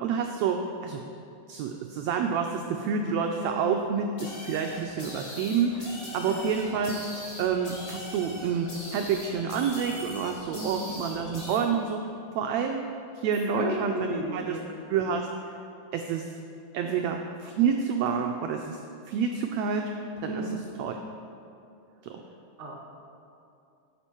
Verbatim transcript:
Und hast so, also zu, zu sagen, du hast das Gefühl, du läufst da auch mit, ist vielleicht ein bisschen übertrieben, aber auf jeden Fall ähm, hast du eine halbwegs schöne Ansicht und du hast so, oh, man, da sind Bäume und so. Vor allem hier in Deutschland, wenn du mal das Gefühl hast, es ist entweder viel zu warm oder es ist viel zu kalt, dann ist es toll. So.